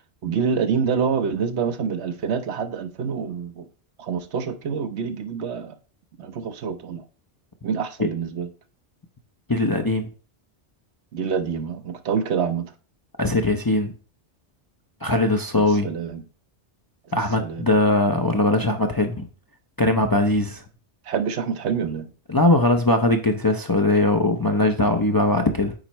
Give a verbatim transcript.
والجيل القديم ده اللي هو بالنسبه مثلا من الالفينات لحد ألفين وخمستاشر كده، والجيل الجديد بقى من ألفين وخمستاشر وطالع، مين احسن بالنسبه لك؟ الجيل القديم. الجيل القديم، آه. انا كنت اقول كده عامه. آسر ياسين، خالد يا الصاوي، سلام، يا أحمد سلام. آه، ولا بلاش أحمد حلمي، كريم عبد العزيز. تحبش احمد حلمي ولا ايه؟ لا، ما خلاص بقى خد الجنسية السعودية وملناش دعوة بيه بقى بعد كده.